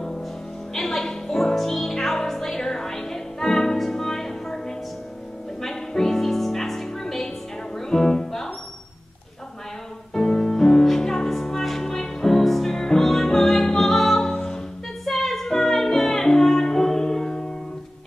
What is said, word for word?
And like fourteen hours later, I get back to my apartment with my crazy spastic roommates and a room, well, of my own. I've got this black and white poster on my wall that says my Manhattan.